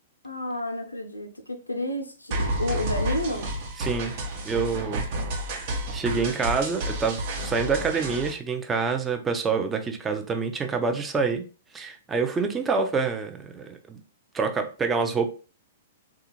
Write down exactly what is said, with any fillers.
Ah, não acredito. Que triste. Sim, eu cheguei em casa, eu tava saindo da academia, cheguei em casa, o pessoal daqui de casa também tinha acabado de sair. Aí eu fui no quintal, é, troca, pegar umas roupas.